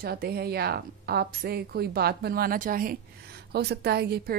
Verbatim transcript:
चाहते हैं या आपसे कोई बात बनवाना चाहें, हो सकता है ये फिर